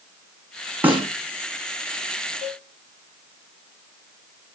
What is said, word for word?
(no speech)